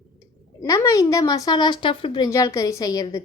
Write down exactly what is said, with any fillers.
நம்ம இந்த மசாலா ஸ்டஃப்டு பிரிஞ்சால் கறி செய்கிறதுக்கு